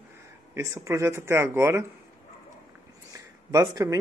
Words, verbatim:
Esse é o projeto até agora. Basicamente,